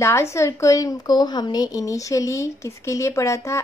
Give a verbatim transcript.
लाल circle को हमने initially किसके लिए पढ़ा था,